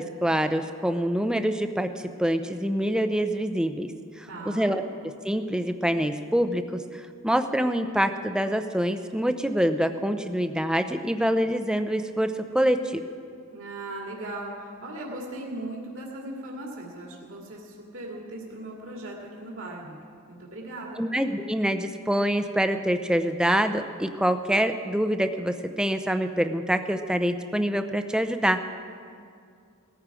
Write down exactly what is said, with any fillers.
claros, como números de participantes e melhorias visíveis. Os Tá. relatórios simples e painéis públicos mostram o impacto das ações, motivando a continuidade e valorizando o esforço coletivo. Ah, legal. Olha, eu gostei muito dessas informações. Eu acho que vão ser super úteis para o meu projeto aqui no bairro. Muito obrigada. Imagina, disponha, espero ter te ajudado e qualquer dúvida que você tenha, é só me perguntar que eu estarei disponível para te ajudar.